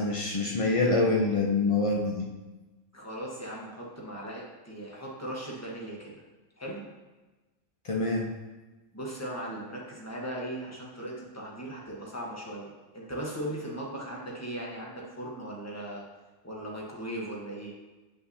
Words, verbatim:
مش مش ميال قوي للمواد دي. خلاص يا عم، حط معلقة، حط رشة فانيليا كده. حلو. تمام. بص يا معلم، ركز معايا بقى ايه، عشان طريقة التحضير هتبقى صعبة شوية. انت بس قولي في المطبخ عندك ايه، يعني عندك فرن ولا ولا مايكرويف ولا ايه؟